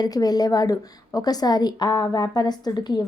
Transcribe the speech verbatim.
దగ్గరికి వెళ్ళేవాడు. ఒకసారి ఆ వ్యాపారస్తుడికి